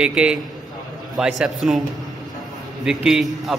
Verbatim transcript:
के बाइसेप्स नूं विक्की